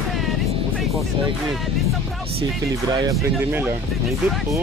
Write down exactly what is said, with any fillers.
você consegue se equilibrar e aprender melhor. Aí depois